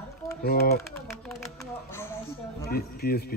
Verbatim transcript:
これは ピーエスピー